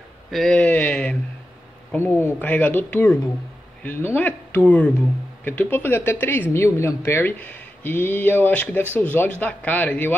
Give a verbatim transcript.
é, como carregador turbo. Ele não é turbo, porque turbo pode fazer até três mil miliampères. E eu acho que deve ser os olhos da cara. Eu